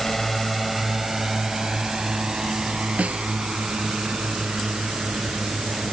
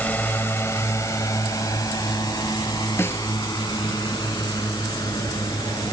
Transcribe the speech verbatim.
(no speech)